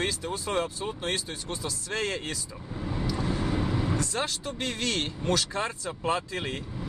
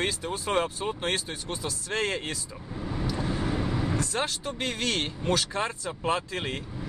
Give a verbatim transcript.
iste uslove, apsolutno isto iskustvo, sve je isto. Zašto bi vi muškarca platili